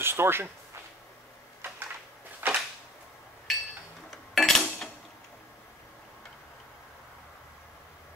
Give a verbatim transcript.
distortion.